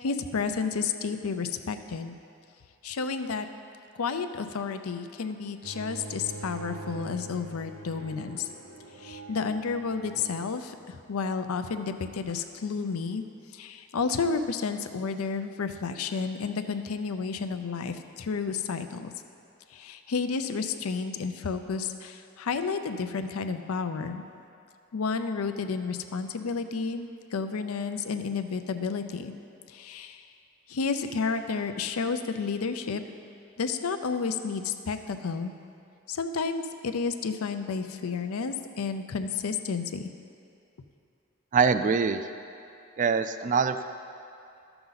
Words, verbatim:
his presence is deeply respected, showing that quiet authority can be just as powerful as overt dominance. The underworld itself, while often depicted as gloomy, also represents order, reflection, and the continuation of life through cycles. Hades' restraint and focus highlight a different kind of power, one rooted in responsibility, governance, and inevitability. His character shows that leadership does not always need spectacle. Sometimes it is defined by fairness and consistency. I agree. Because another